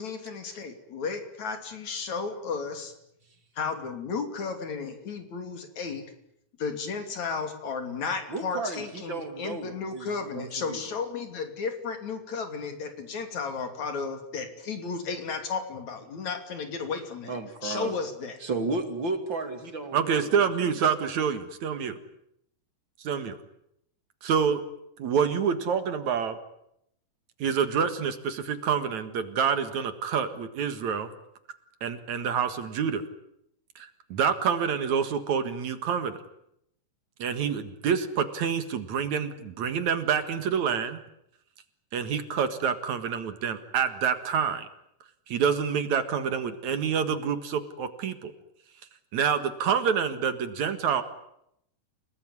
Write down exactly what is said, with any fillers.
he ain't finna escape. Let Kachi show us how the new covenant in Hebrews eight, the Gentiles are not partaking in the new covenant. So show me the different new covenant that the Gentiles are part of that Hebrews eight not talking about. You're not finna get away from that. Show us that. So what what part of he don't Okay, still mute so I can show you. Still mute. Still mute. So what you were talking about is addressing a specific covenant that God is gonna cut with Israel and, and the house of Judah. That covenant is also called the New Covenant. And he this pertains to bring them, bringing them back into the land, and he cuts that covenant with them at that time. He doesn't make that covenant with any other groups of, of people. Now, the covenant that the Gentile